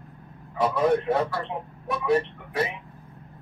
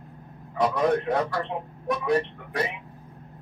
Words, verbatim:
Alô, Jefferson, boa noite, tudo bem?